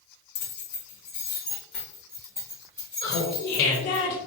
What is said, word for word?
Oh, yeah, Dad.